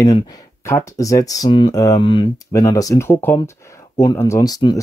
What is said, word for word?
einen Cut setzen, ähm, wenn dann das Intro kommt. Und ansonsten